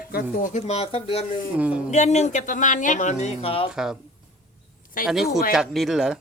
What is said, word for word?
ก็ตัวขึ้นมาสักเดือนหนึ่งเดือนหนึ่งจะประมาณเนี้ยประมาณนี้ครับครับอันนี้ขุดจากดินเหรอ